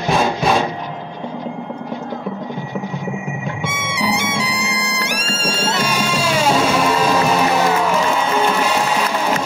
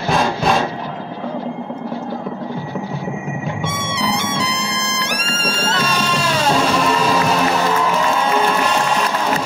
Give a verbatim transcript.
(no speech)